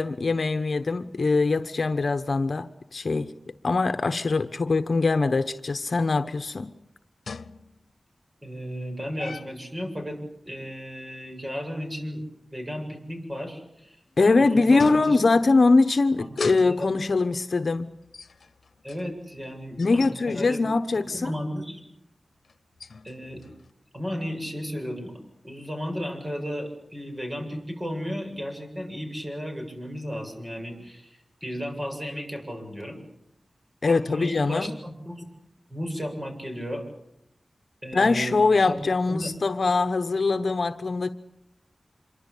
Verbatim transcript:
Yemeğimi yedim. Ee, yatacağım birazdan da. Şey ama aşırı çok uykum gelmedi açıkçası. Sen ne yapıyorsun? Ee, ben de yazmayı düşünüyorum fakat ee, yarın için vegan piknik var. Evet Onu da biliyorum. hazır. Zaten onun için e, konuşalım istedim. Evet yani Ne artık karar götüreceğiz? Ne verildi. Uzun yapacaksın? zamandır ee, ama hani şey söylüyordum. Uzun zamandır Ankara'da bir vegan piknik olmuyor. Gerçekten iyi bir şeyler götürmemiz lazım. Yani birden fazla yemek yapalım diyorum. Evet Aklıma tabii ilk başta canım. muz, muz yapmak geliyor. Ben şov Ee, yapacağım Sonrasında Mustafa. Hazırladım aklımda.